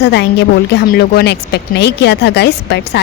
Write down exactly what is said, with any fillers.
आएंगे बोल के हम लोगों ने एक्सपेक्ट नहीं किया था गाइस, बट